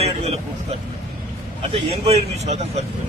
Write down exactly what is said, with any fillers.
ఏడు వేల కోట్లు ఖర్చు పెట్టింది. అంటే ఎనభై ఎనిమిది శాతం ఖర్చు